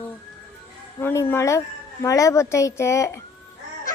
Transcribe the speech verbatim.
ನೋಡಿ ಮಳೆ ಮಳೆ ಬರ್ತೈತೆ.